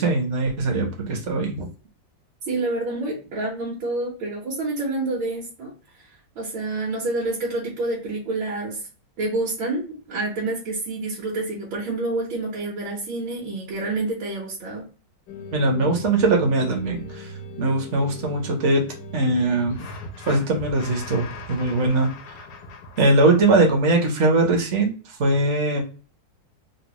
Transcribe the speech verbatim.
Sí, nadie sabía por qué estaba ahí. Sí, la verdad, muy random todo, pero justamente hablando de esto, o sea, no sé, tal vez qué otro tipo de películas te gustan, a temas que sí disfrutes y que, por ejemplo, último que hayas ver al cine y que realmente te haya gustado. Mira, me gusta mucho la comedia también. Me, gus- me gusta mucho Ted. Eh, fácil también la has visto, es muy buena. Eh, la última de comedia que fui a ver recién fue